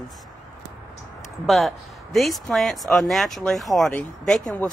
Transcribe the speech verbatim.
But these plants are naturally hardy. They can withstand